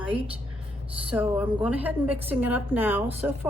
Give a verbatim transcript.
So I'm going ahead and mixing it up now. So far